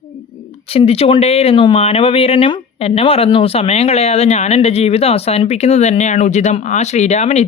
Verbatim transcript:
ചിന്തിച്ചുകൊണ്ടേയിരുന്നു. മാനവവീരനും എന്നെ മറന്നു. സമയം കളയാതെ ഞാൻ എൻ്റെ ജീവിതം അവസാനിപ്പിക്കുന്നത് തന്നെയാണ് ഉചിതം. ആ ശ്രീരാമൻ